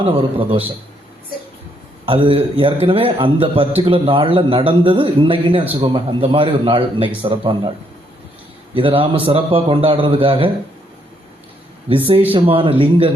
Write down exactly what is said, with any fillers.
ஒரு பிரதோஷம். அது ஏற்கனவே அந்த பர்டிகுலர் நாளில் நடந்தது. இன்னைக்குன்னே வச்சுக்கோமே, அந்த மாதிரி ஒரு நாள் இன்னைக்கு சிறப்பான நாள். இதை நாம சிறப்பாக கொண்டாடுறதுக்காக விசேஷமான லிங்க